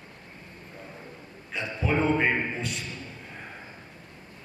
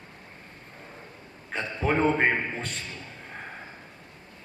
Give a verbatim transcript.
Kad poljubim usnu,